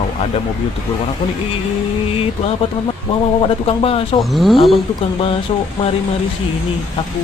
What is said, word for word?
Oh, ada mobil tuh berwarna kuning. Itu apa teman-teman? Wah, wah, wah, ada tukang bakso. Huh? Abang tukang bakso, mari-mari sini. Aku